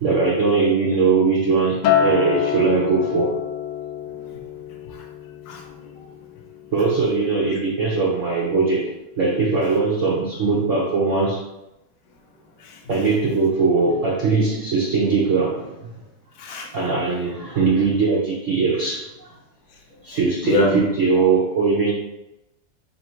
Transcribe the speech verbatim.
Like I don't even know which one uh, should I go for. But also, you know, it depends on my budget. Like if I want some smooth performance, I need to go for at least sixteen gig RAM and an NVIDIA G T X sixty fifty or, or even